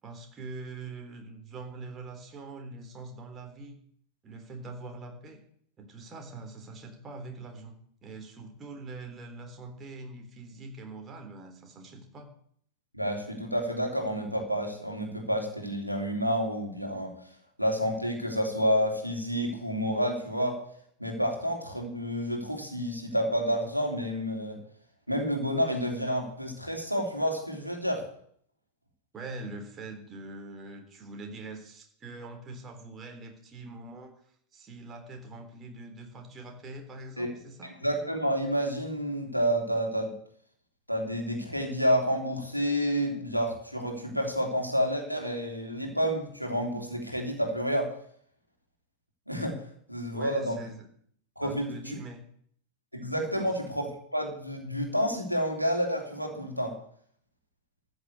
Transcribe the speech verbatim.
Parce que, genre, les relations, l'essence dans la vie, le fait d'avoir la paix, et tout ça, ça, ça s'achète pas avec l'argent. Et surtout, le- le- la santé ni physique et morale, ben, ça s'achète pas. Ben, je suis tout à fait d'accord, on ne peut pas, ach- on ne peut pas acheter les liens humains ou bien la santé, que ça soit physique ou morale, tu vois. Mais par contre, euh, je trouve si, si t'as pas d'argent, même, euh, même le bonheur, il devient un peu stressant, tu vois ce que je veux dire? Ouais, le fait de, tu voulais dire, est-ce qu'on peut savourer les petits moments si la tête remplie de, de factures à payer, par exemple, Et- c'est ça? Exactement, imagine, t'as, t'as, t'as, t'as des, des crédits à rembourser, genre tu, re- tu perçois ton salaire et les pommes, tu rembourses les crédits, t'as plus rien. Ouais, Voilà, donc c'est un peu profite, dit, tu, mais exactement, tu vas-y. profites pas du, du temps si tu es en galère, tu vois, tout le temps.